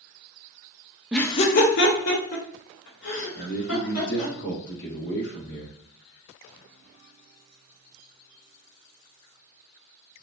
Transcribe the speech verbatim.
And it can be difficult to get away from here.